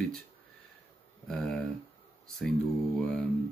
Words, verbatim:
saindo